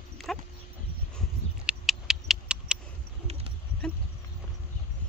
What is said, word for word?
Come.